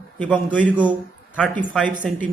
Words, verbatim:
এবং দৈর্ঘ্য thirty five centimetre.